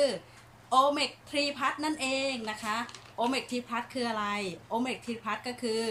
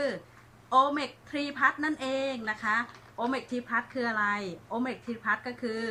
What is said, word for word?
โอเมกทรีพัทนั่นเองนะคะโอเมกทรีพัทคืออะไรโอเมกทรีพัทก็คือ